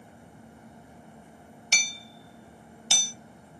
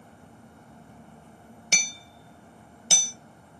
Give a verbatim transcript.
(no speech)